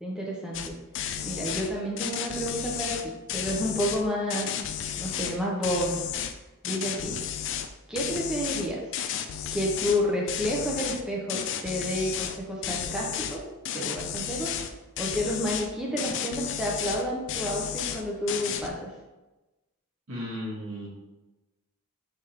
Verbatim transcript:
Qué interesante. Mira, yo también tengo una pregunta para ti, pero es un poco más, no sé, más vos. Dice aquí, ¿qué preferirías? ¿Que tu reflejo en el espejo te dé consejos sarcásticos, que lugar consejos, o que los maniquíes de las tiendas te aplaudan tu outfit cuando tú pasas? Mm,